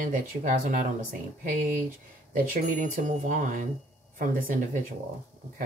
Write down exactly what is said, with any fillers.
that you guys are not on the same page, that you're needing to move on from this individual, okay?